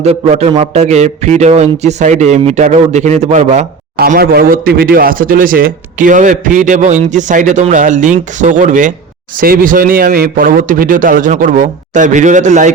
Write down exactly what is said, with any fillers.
তোমাদের প্লটের মাপটাকে ফিট এবং ইঞ্চি সাইডে মিটারেও দেখে নিতে পারবা। আমার পরবর্তী ভিডিও আসতে চলেছে কিভাবে ফিট এবং ইঞ্চি সাইডে তোমরা লিংক শো করবে, সেই বিষয় নিয়ে আমি পরবর্তী ভিডিওতে আলোচনা করব। তাই ভিডিওটাতে লাইক